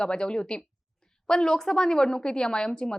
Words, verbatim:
बजावली होती. पण लोकसभा निवडणुकीत एमआयएमची